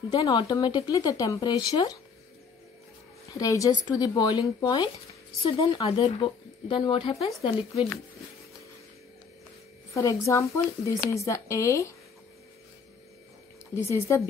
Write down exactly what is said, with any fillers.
then automatically the temperature raises to the boiling point. So then other bo then what happens? The liquid, for example, this is the A, this is the B.